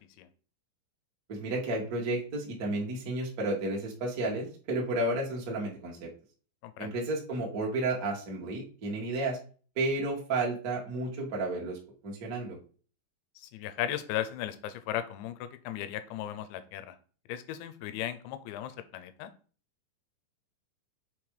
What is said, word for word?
Pues mira que hay proyectos y también diseños para hoteles espaciales, pero por ahora son solamente conceptos. Comprendo. Empresas como Orbital Assembly tienen ideas, pero falta mucho para verlos fu- funcionando. Si viajar y hospedarse en el espacio fuera común, creo que cambiaría cómo vemos la Tierra. ¿Crees que eso influiría en cómo cuidamos el planeta?